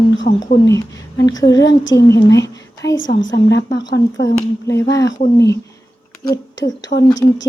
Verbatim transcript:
ของคุณเนี่ยมันคือเรื่องจริงเห็นไหมไพ่สองสำรับมาคอนเฟิร์มเลยว่าคุณนี่ยึดถึกทนจริงๆ